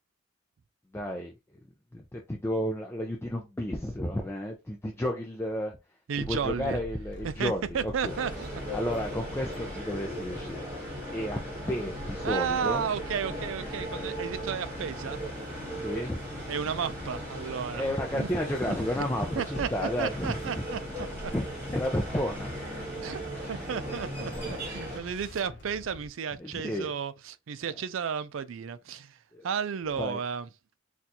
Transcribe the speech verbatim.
Dai, te- ti do un- l'aiutino bis, va bene? Ti, ti giochi il... Ti Il vuoi jolly. giocare il, il jolly? Ok. Allora, con questo ci dovresti riuscire. E a P di solito, Ah, ok, ok, ok. Quando hai detto è appesa? sì, È una mappa, allora. è una cartina geografica, una mappa, ci sta, dai. Era per buona. Quando hai detto è appesa mi si è Eh, sì, acceso, mi si è accesa la lampadina. vai. Allora,